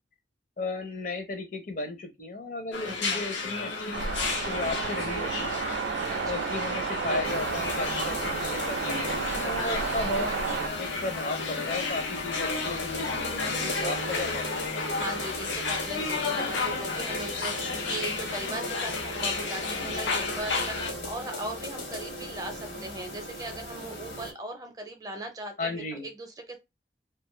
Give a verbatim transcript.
अ, नए तरीके की बन चुकी हैं और अगर वो चीज़ें इतनी अच्छी शुरुआत से रही होती अ, कि हमें सिखाया गया होता कि कैसे-कैसे चीज़ें करनी है, तो इसका बहुत एक प्रभाव पड़ता है काफ़ी चीज़ों को ज़िंदगी में। तो आपका क्या कहना है? हाँ जी, जिससे कॉन्फिडेंस बिल्कुल हमारा वो बोलते हैं रिफ्लेक्शन की जो परिवार के साथ वक़्त बिताने से ना जुड़वा और और भी हम करीब भी ला सकते हैं। जैसे कि अगर हम वो वो पल और हम करीब लाना चाहते हाँ हैं, तो जी। एक-दूसरे के